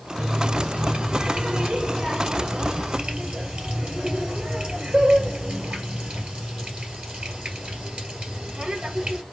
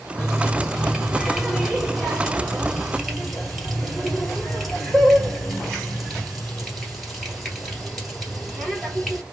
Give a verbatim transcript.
Mana tak